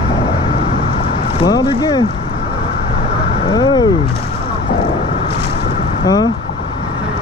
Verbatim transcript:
Flounder again. Oh. Huh?